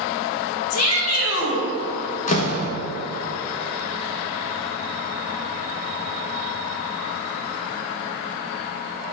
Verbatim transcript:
Damn you!